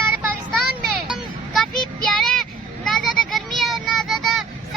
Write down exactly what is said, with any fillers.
पाकिस्तान में काफी प्यारे, ना ज्यादा गर्मी है और ना ज्यादा